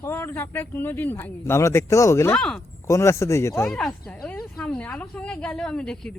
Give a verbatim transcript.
ওর ঝাপটায় কোনোদিন ভাঙি। আমরা দেখতে পাবো গেলে? কোন রাস্তা দিয়ে যেতে হবে? ওই রাস্তায়, ওই সামনে। আমার সঙ্গে গেলেও আমি দেখিয়ে দেব।